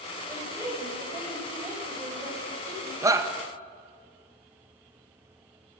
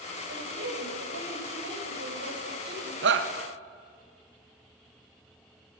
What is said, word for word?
Pak.